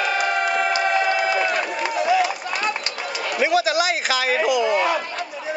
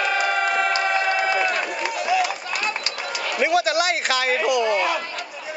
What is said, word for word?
นึกว่าจะไล่ใครโถ